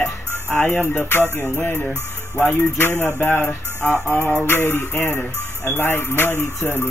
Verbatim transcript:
I am the fucking winner. While you dream about it, I already enter. And like money to me.